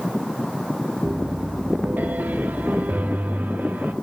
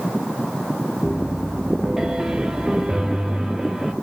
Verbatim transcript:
(no speech)